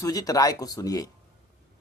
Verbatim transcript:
विश्वजीत राय को सुनिए।